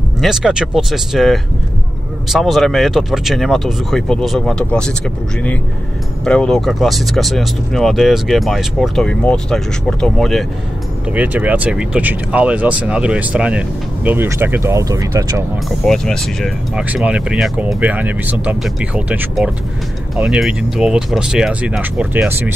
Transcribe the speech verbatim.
Neskáče po ceste, samozrejme je to tvrdšie, nemá to vzduchový podvozok, má to klasické pružiny, prevodovka klasická sedemstupňová dé es gé, má aj športový mód, takže v športovom móde to viete viacej vytočiť, ale zase na druhej strane, kto by už takéto auto vytačal, ako povedzme si, že maximálne pri nejakom obiehaní by som tam ten pichol ten šport, ale nevidím dôvod proste jazdiť na športe, ja si myslím,